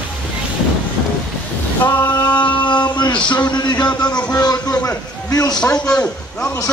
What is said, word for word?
Ah, mijn zonen die gaat daar nog voor komen. Niels Hobo.